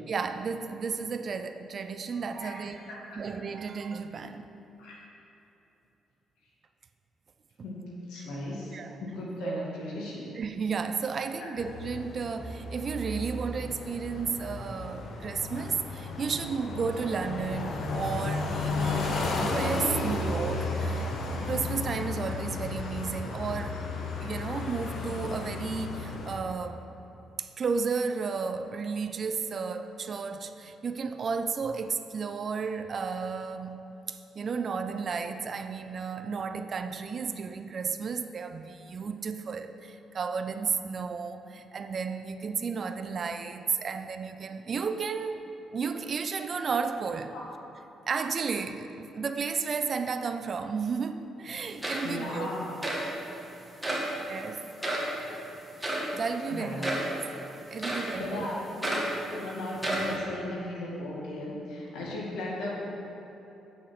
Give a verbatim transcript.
Yeah, this this is a tra- tradition. That's how they celebrate it in Japan. Yeah, so I think different. Uh, if you really want to experience uh, Christmas, you should go to London or maybe U S, New York. Christmas time is always very amazing. Or you know, move to a very uh, closer uh, religious uh, church. You can also explore. um you know, northern lights, I mean, uh, Nordic countries during Christmas. They are beautiful, covered in snow, and then you can see northern lights, and then you can you can you you should go North Pole. Actually, the place where Santa come from. It'll be beautiful. Yes, that'll be very nice. It'll be very nice. Yeah, no, North Pole is going to be the goal game. I should plan the